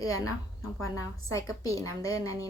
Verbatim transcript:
เกลือเนาะน้องพรเอาใส่กะปิน้ำเด้อนะนี่